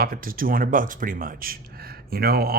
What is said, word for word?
Drop it to two hundred bucks pretty much. You know,